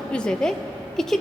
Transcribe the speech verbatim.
üzeri iki